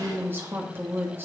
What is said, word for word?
It's hot words.